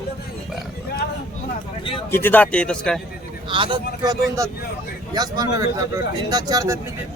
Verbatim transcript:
किती दाते तसं काय? आदत किंवा दोन दात याच मार्ग भेटतात. तीन दात चार दात